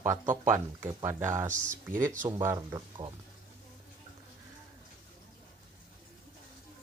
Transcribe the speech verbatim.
patopan kepada spirit sumbar dot com.